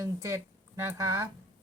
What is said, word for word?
หนึ่งเจ็ดนะคะ